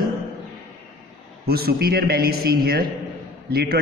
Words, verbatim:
whose superior belly is seen here, lead to